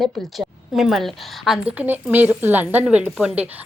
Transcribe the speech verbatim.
పిలిచాను మిమ్మల్ని. అందుకనే మీరు లండన్ వెళ్ళిపోండి,